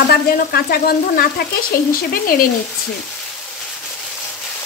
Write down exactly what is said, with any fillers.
আদার যেন কাঁচা গন্ধ না থাকে সেই হিসেবে নেড়ে নিচ্ছি।